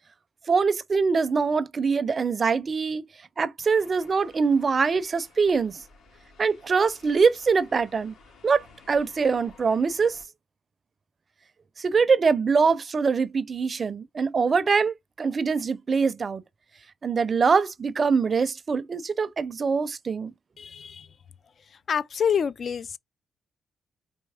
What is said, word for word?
Phone screen does not create anxiety, absence does not invite suspicions, and trust lives in a pattern, not, I would say, on promises. Security develops through the repetition, and over time, confidence replaces doubt, and that loves become restful instead of exhausting. Absolutely.